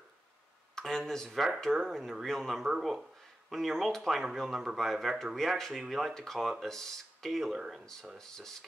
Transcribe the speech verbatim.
And this vector in the real number, well, when you're multiplying a real number by a vector, we actually, we like to call it a scalar. And so this is a